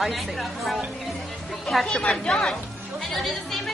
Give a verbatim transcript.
Icing. Ketchup and mayo.